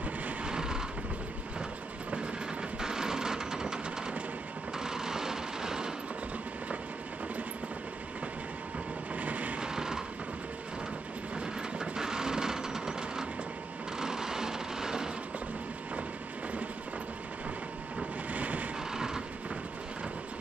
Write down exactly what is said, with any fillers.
(no speech)